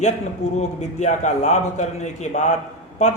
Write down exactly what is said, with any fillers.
यत्न पूर्वक विद्या का लाभ करने के बाद